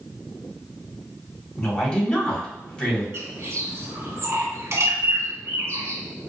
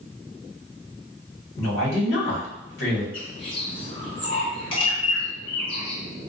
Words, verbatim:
No, I did not. Really?